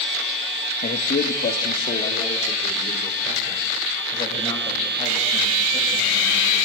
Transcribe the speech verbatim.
I had feared the question, so I rolled with the usual practice, as I could not but reply the same question.